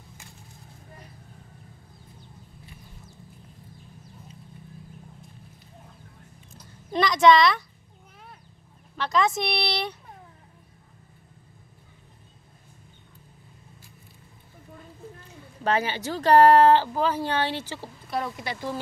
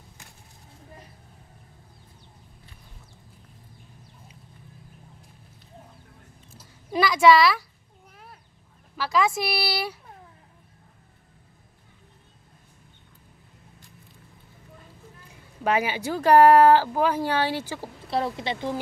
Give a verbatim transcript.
Nak Ja? Makasih. Banyak juga buahnya, ini cukup kalau kita tumis.